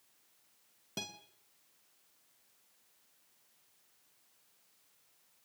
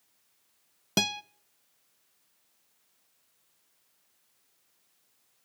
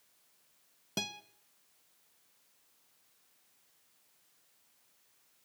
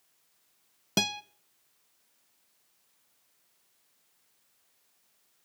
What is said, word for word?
(no speech)